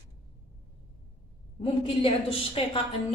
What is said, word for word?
ممكن اللي عنده الشقيقه